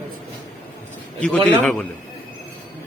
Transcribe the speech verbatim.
কি করছিস ঘর বললে?